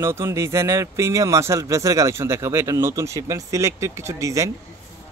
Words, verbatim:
নতুন ডিজাইনের premium martial ড্রেসের কালেকশন দেখাবো। এটা নতুন শিপমেন্ট, সিলেক্টেড কিছু ডিজাইন